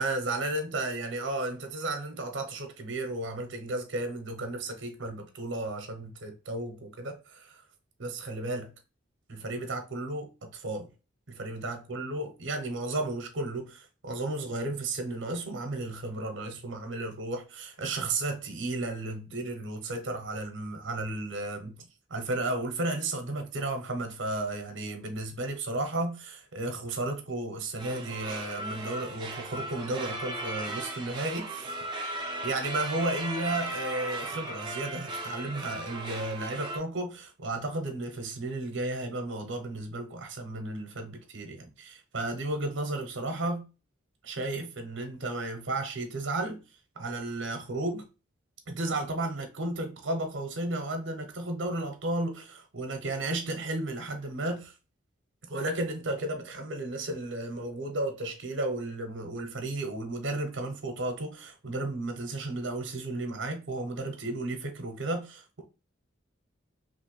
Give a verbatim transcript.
انا زعلان انت يعني، اه انت تزعل ان انت قطعت شوط كبير وعملت انجاز جامد وكان نفسك يكمل ببطولة عشان تتوج وكده. بس خلي بالك، الفريق بتاعك كله اطفال. الفريق بتاعك كله يعني معظمه، مش كله، معظمه صغيرين في السن، ناقصهم عامل الخبرة، ناقصهم عامل الروح، الشخصية التقيلة اللي تدير اللي وتسيطر على الم... على ال... على الفرقة. والفرقة لسه قدامها كتير قوي يا محمد. فيعني بالنسبة لي بصراحة، آه، خسارتكم السنة دي آه، من دوري، وخروجكم من دوري الأبطال في نصف النهائي، يعني ما هو الا آه، خبره زياده هتتعلمها اللعيبه بتوعكم. واعتقد ان في السنين اللي جايه هيبقى الموضوع بالنسبه لكم احسن من اللي فات بكتير يعني. فدي وجهه نظري بصراحه. شايف ان انت ما ينفعش تزعل على الخروج. تزعل طبعا انك كنت قاب قوسين او ادنى انك تاخد دوري الابطال، وانك يعني عشت الحلم لحد ما. ولكن انت كده بتحمل الناس الموجوده والتشكيله وال- والفريق والمدرب كمان فوق طاقته. مدرب ما تنساش ان ده اول سيزون ليه معاك، وهو مدرب تقيل وليه فكر وكده.